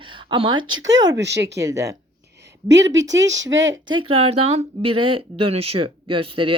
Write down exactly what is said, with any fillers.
ama çıkıyor bir şekilde. Bir bitiş ve tekrardan bire dönüşü gösteriyor.